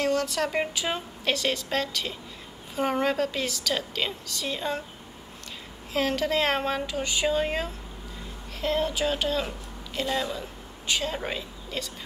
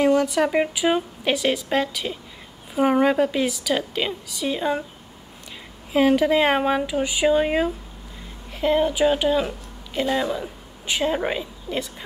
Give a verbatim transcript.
Hey, what's up YouTube? This is Betty from Rapperbeast dot C N, and today I want to show you Air Jordan eleven Cherry. This